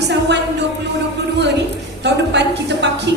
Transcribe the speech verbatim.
Usahawan dua ribu dua puluh dua ni, tahun depan kita parking